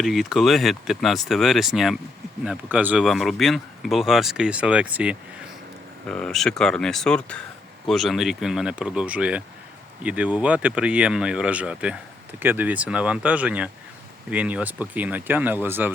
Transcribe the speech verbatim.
Привіт, колеги! п'ятнадцяте вересня. Показую вам рубін болгарської селекції. Шикарний сорт. Кожен рік він мене продовжує і дивувати приємно, і вражати. Таке, дивіться, навантаження. Він його спокійно тягне, лоза